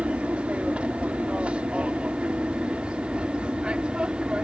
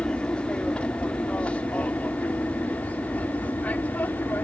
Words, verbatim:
(no speech)